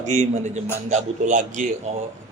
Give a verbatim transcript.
lagi manajemen nggak butuh lagi oh,